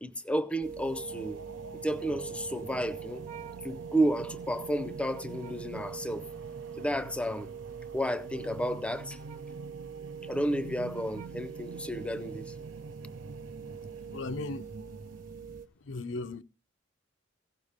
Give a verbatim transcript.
it's helping us to it's helping us to survive, you know, to grow and to perform without even losing ourselves. So that's um, what I think about that. I don't know if you have um, anything to say regarding this. Well, I mean, you you've